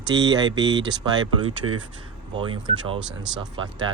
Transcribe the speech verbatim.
D A B display, Bluetooth, volume controls and stuff like that.